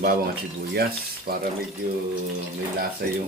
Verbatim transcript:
bawang at sibuyas para medyo may lasa yung